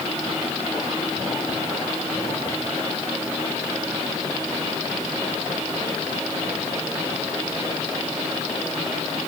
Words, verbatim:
(no speech)